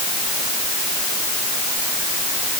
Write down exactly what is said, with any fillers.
(no speech)